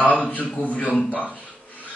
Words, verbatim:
palczyków w ją patrz.